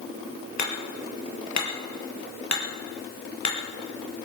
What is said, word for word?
(no speech)